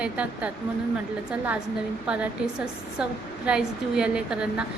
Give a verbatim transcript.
येतात म्हणून म्हटलं चला आज नवीन पराठे सरप्राईज देऊया लेकरांना.